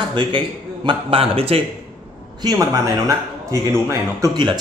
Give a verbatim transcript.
với cái mặt bàn ở bên trên. Khi mặt bàn này nó nặng thì cái núm này nó cực kỳ là